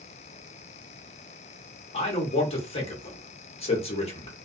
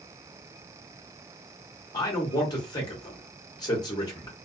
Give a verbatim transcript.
I don't want to think of them, said Sir Richmond.